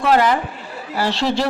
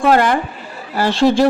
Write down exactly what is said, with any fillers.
করার সুযোগ